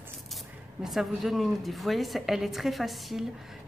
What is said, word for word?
Mais ça vous donne une idée. Vous voyez, elle est très facile.